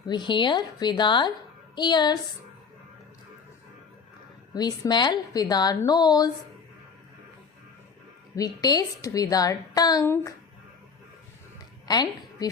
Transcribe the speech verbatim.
We hear with our ears. We smell with our nose. We taste with our tongue. And we